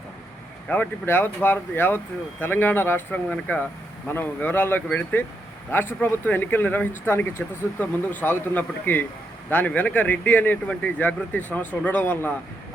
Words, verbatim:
కాబట్టి ఇప్పుడు యావత్ భారత్ యావత్ తెలంగాణ రాష్ట్రం కనుక మనం వివరాల్లోకి వెళితే రాష్ట్ర ప్రభుత్వం ఎన్నికలు నిర్వహించడానికి చిత్తశుద్ధితో ముందుకు సాగుతున్నప్పటికీ దాని వెనుక రెడ్డి అనేటువంటి జాగృతి సంస్థ ఉండడం వలన